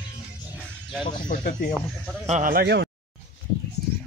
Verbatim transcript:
అలాగే